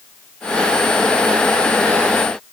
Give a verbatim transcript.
(no speech)